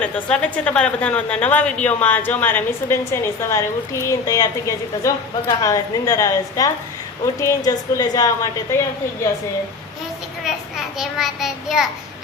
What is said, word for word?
તો સ્વાગત છે તમારા બધાનો નવા વિડીયોમાં। જો મારા મીસુબેન છે ને સવારે ઉઠીને તૈયાર થઈ ગયા છે, તો જો બગા આવે નિંદર આવે છે કા ઉઠીને જો સ્કૂલે જવા માટે તૈયાર થઈ ગયા છે। જય શ્રી કૃષ્ણ, જય માતાજી।